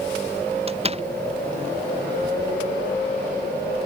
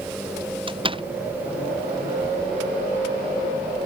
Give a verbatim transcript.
(no speech)